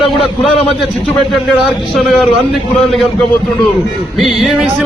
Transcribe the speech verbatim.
కూడా కులాల మధ్య చిచ్చు పెట్టండి ఆర్ కృష్ణ గారు అన్ని కులాలని కనుకోబోతుండు. మీ ఈవీసీ